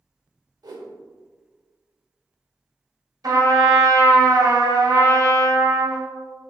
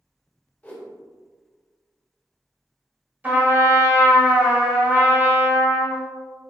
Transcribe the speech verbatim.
(no speech)